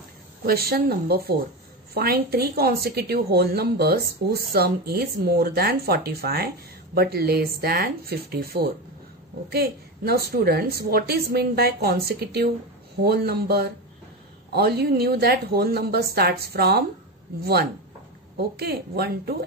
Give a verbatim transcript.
Question number four. Find three consecutive whole numbers whose sum is more than forty-five but less than fifty-four. Okay. Now students, what is meant by consecutive whole number? All you knew that whole number starts from one. Okay. one to